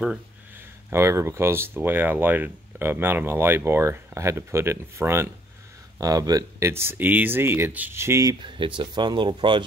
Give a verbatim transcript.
However, because the way I lighted, uh, mounted my light bar, I had to put it in front. Uh, but it's easy, it's cheap, it's a fun little project.